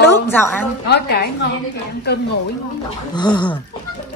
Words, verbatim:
Nước sao ăn? Nói cãi ngon, ăn cơm nguội ngon.